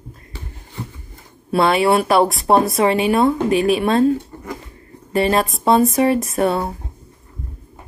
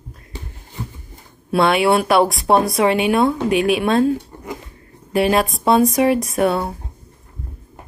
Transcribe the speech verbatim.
Mayon taog sponsor ni no, dili man. They're not sponsored, so